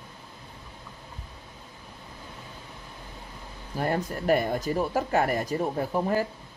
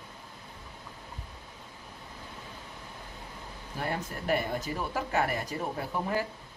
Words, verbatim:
Đấy, em sẽ để ở chế độ tất cả để ở chế độ về không hết.